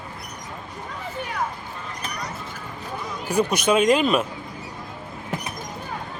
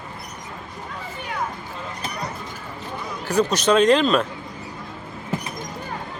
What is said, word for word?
Kızım kuşlara gidelim mi?